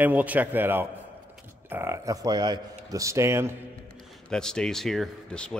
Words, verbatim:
And we'll check that out. Uh, F Y I, the stand that stays here displays